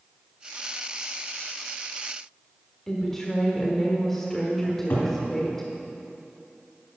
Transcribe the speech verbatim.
In betraying a nameless stranger to his fate.